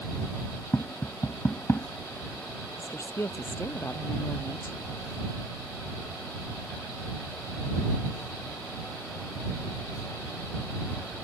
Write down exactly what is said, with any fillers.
Mister Squealty stared at him a moment.